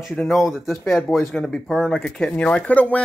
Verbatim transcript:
I want you to know that this bad boy is going to be purring like a kitten. You know, I could have went